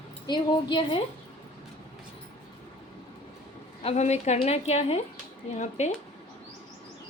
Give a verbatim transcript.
ये हो गया है। अब हमें करना क्या है, यहाँ पे